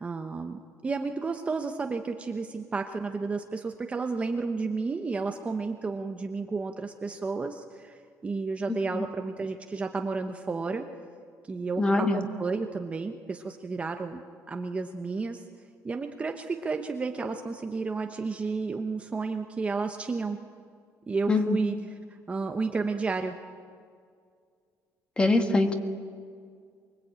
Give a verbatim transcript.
Hã, e é muito gostoso saber que eu tive esse impacto na vida das pessoas, porque elas lembram de mim e elas comentam de mim com outras pessoas, e eu já dei Uhum. aula pra muita gente que já tá morando fora, que eu Olha. acompanho também, pessoas que viraram amigas minhas, e é muito gratificante ver que elas conseguiram atingir um sonho que elas tinham, e eu fui, Uhum. hã, o intermediário. Interessante.